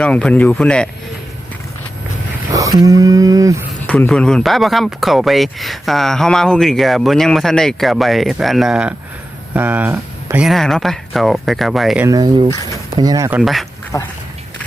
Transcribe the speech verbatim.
น้องเพิ่นอยู่พุ่นแหละอืมพุ่นพุ่นพุ่นป้าบ่ครับเข้าไปอ่าเฮามาฮู้กินก็บ่ยังบ่ทันได้กะใบอันน่ะอ่าพญานาคเนาะไปเข้าไปกะใบอันอยู่พญานาคก่อนไป